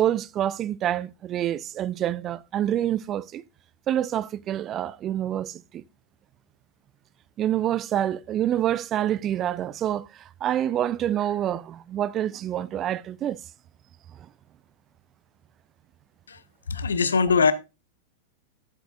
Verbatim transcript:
goals crossing time, race, and gender, and reinforcing philosophical uh, university universal universality rather. So I want to know uh, what else you want to add to this. I just want to add